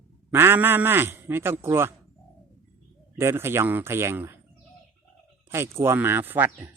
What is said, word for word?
มามามาไม่ต้องกลัวเดินขยองขยงให้กลัวหมาฟัด